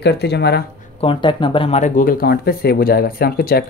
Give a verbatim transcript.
करते जो हमारा कॉन्टैक्ट नंबर हमारे गूगल अकाउंट पे सेव हो जाएगा। इससे हमको चेक